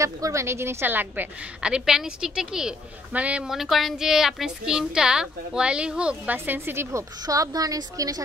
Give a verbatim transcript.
Up করবেন এই জিনিসটা লাগবে। আর এই প্যান স্টিকটা কি মানে মনে করেন যে আপনার স্কিনটা অয়েলি হোক বা সেন্সিটিভ হোক, সব ধরনের স্কিনের